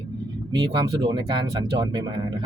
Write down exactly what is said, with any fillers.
มีความสะดวกในการสัญจรไปมานะครับ